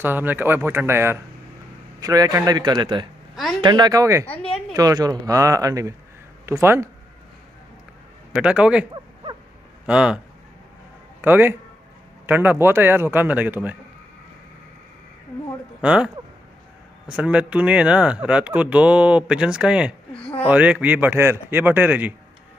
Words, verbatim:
तो हमने कहा बहुत ठंडा है यार, चलो यार ठंडा भी कर लेता है। ठंडा खाओगे? चलो चलो, हाँ अंडे भी। तूफान बेटा खाओगे? हाँ खाओगे? ठंडा बहुत है यार, जुकाम ना लगे तुम्हें। हाँ असल में तूने ना रात को दो पिजन्स खाए हैं और एक ये बटेर, ये बटेर है जी,